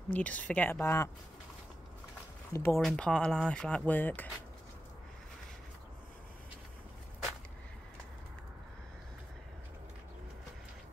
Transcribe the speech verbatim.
You just forget about the boring part of life, like work.